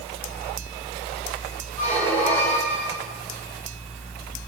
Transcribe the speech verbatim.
(no speech)